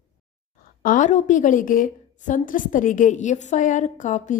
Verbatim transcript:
ಆರೋಪಿಗಳಿಗೆ ಸಂತ್ರಸ್ತರಿಗೆ FIR copy